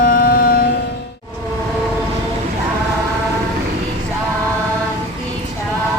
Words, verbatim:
(no speech)